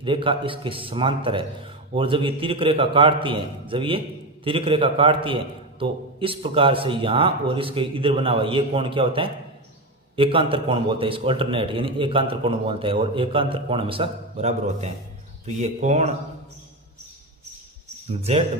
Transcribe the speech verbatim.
रेखा इसके समांतर है और जब ये तिर्यक रेखा काटती है, जब ये तिर्यक रेखा काटती है तो इस प्रकार से यहाँ और इसके इधर बना हुआ ये कोण क्या होता है, एकांतर कोण बोलते हैं इसको, अल्टरनेट यानी एकांतर कोण बोलते हैं और एकांतर कोण हमेशा बराबर होते हैं। तो ये कोण Z